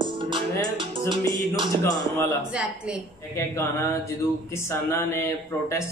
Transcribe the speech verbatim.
ਜ਼ਮੀਰ ਨੂੰ ਜਗਾਉਣ ਵਾਲਾ ਐਗਜ਼ੈਕਟਲੀ ਇੱਕ ਇੱਕ ਗਾਣਾ ਜਦੋਂ ਕਿਸਾਨਾਂ ਨੇ ਪ੍ਰੋਟੈਸਟ